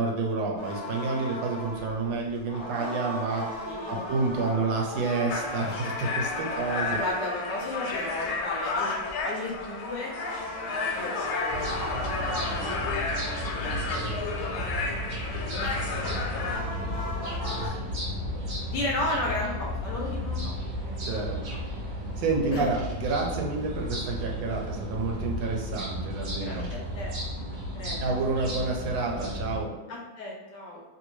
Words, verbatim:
d'Europa. Gli spagnoli le cose funzionano meglio che in Italia, ma appunto hanno la siesta, tutte queste cose. Guarda, una cosa non ce l'ho, alle due dire no è una gran cosa, non dire no. Certo. Senti cara, grazie mille per questa chiacchierata, è stata molto interessante davvero. Grazie a te. Auguro una buona serata, ciao.